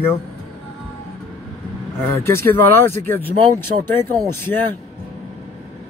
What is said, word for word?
Euh, Qu'est-ce qui est de valeur, c'est qu'il y a du monde qui sont inconscients